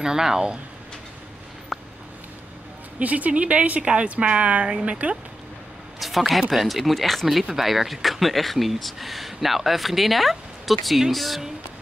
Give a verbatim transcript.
normaal. Je ziet er niet basic uit, maar je make-up? What the fuck happened? Ik moet echt mijn lippen bijwerken, dat kan echt niet. Nou, uh, vriendinnen, tot ziens. Doei, doei.